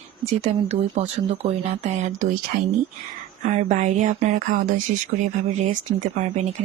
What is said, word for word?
যেহেতু আমি দই পছন্দ করি না তাই আর দই খাইনি। আর বাইরে আপনারা খাওয়া দাওয়া শেষ করে এভাবে রেস্ট নিতে পারবেন। এখানে